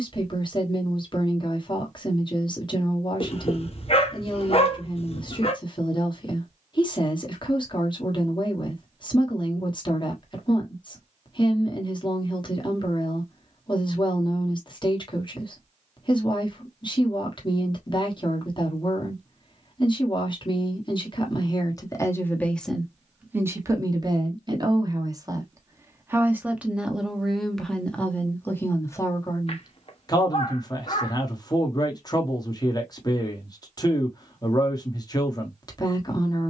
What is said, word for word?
The newspaper said men was burning Guy Fawkes images of General Washington and yelling after him in the streets of Philadelphia. He says if Coast Guards were done away with, smuggling would start up at once. Him and his long-hilted umberell was as well known as the stagecoaches. His wife, she walked me into the backyard without a word, and she washed me, and she cut my hair to the edge of a basin, and she put me to bed, and oh, how I slept. How I slept in that little room behind the oven, looking on the flower garden. Carden confessed that out of four great troubles which he had experienced, two arose from his children. Back on our